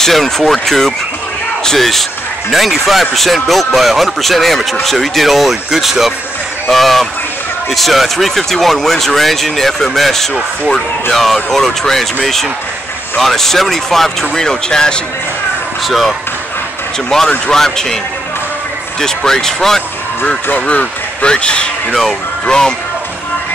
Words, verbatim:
seven Ford Coupe says ninety-five percent built by one hundred percent amateur, so he did all the good stuff. Um, it's a three fifty-one Windsor engine, F M S, so Ford uh, auto transmission on a seventy-five Torino chassis. So it's a modern drive chain. Disc brakes front, rear, rear brakes, you know, drum.